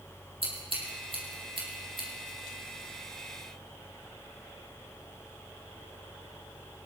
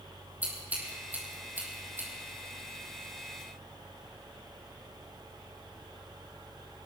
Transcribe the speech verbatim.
(no speech)